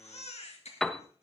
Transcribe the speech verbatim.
(no speech)